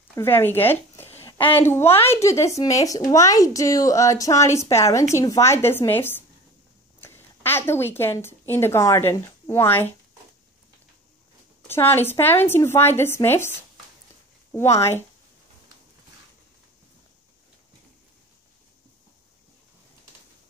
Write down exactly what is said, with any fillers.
Very good. And why do the Smiths, why do uh, Charlie's parents invite the Smiths at the weekend in the garden? Why? Charlie's parents invite the Smiths. Why?